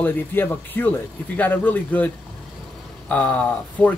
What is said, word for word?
If you have a Q L I D, if you got a really good uh, four